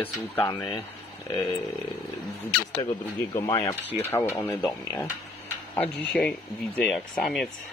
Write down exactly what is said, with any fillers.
Jest łutany. dwudziestego drugiego maja przyjechały one do mnie, a dzisiaj widzę, jak samiec